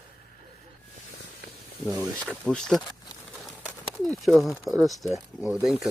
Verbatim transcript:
Знову ось капуста. Нічого, росте. Молоденька.